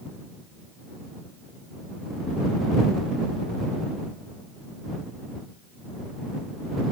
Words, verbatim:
(no speech)